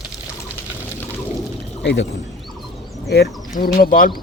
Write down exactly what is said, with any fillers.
এই দেখুন এর পুরনো বাল্ব